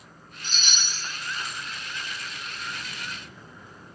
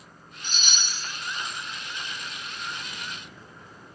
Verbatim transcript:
(no speech)